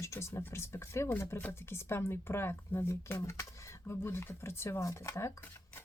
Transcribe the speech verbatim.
щось на перспективу, наприклад, якийсь певний проект, над яким ви будете працювати, так?